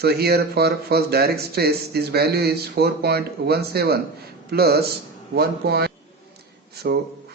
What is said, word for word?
So here for first direct stress, this value is four point one seven plus one. So